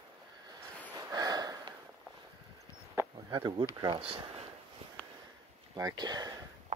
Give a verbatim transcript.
We had a woodgrouse like